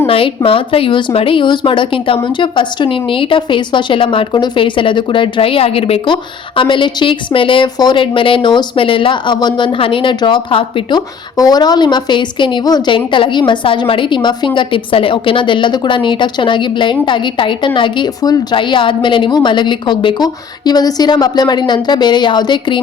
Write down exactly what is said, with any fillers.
Night ಮಾತ್ರ use ಮಾಡಿ. Use ಮಾಡೋಕ್ಕಿಂತ ಮುಂಚೆ ಫಸ್ಟ್ ನೀವು ನೀಟಾಗಿ ಫೇಸ್ ವಾಶ್ ಎಲ್ಲ ಮಾಡಿಕೊಂಡು ಫೇಸ್ ಎಲ್ಲದು ಕೂಡ ಡ್ರೈ ಆಗಿರಬೇಕು. ಆಮೇಲೆ ಚೀಕ್ಸ್ ಮೇಲೆ, ಫೋರ್ ಹೆಡ್ ಮೇಲೆ, ನೋಸ್ ಮೇಲೆಲ್ಲ ಒಂದೊಂದು ಹನಿನ ಡ್ರಾಪ್ ಹಾಕಿಬಿಟ್ಟು ಓವರ್ ಆಲ್ ನಿಮ್ಮ ಫೇಸ್ಗೆ ನೀವು ಜೆಂಟಲ್ ಆಗಿ ಮಸಾಜ್ ಮಾಡಿ ನಿಮ್ಮ ಫಿಂಗರ್ ಟಿಪ್ಸಲ್ಲೇ, ಓಕೆನಾ. ಅದೆಲ್ಲದು ಕೂಡ ನೀಟಾಗಿ ಚೆನ್ನಾಗಿ ಬ್ಲೆಂಡ್ ಆಗಿ ಟೈಟನ್ ಆಗಿ ಫುಲ್ ಡ್ರೈ ಆದಮೇಲೆ ನೀವು ಮಲಗಲಿಕ್ಕೆ ಹೋಗಬೇಕು. ಈ ಒಂದು ಸೀರಮ್ ಅಪ್ಲೈ ಮಾಡಿದ ನಂತರ ಬೇರೆ ಯಾವುದೇ ಕ್ರೀಮ್